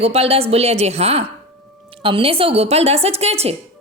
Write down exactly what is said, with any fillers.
ગોપાલદાસ બોલ્યા, જે હા, અમને સૌ ગોપાલદાસ જ કહે છે.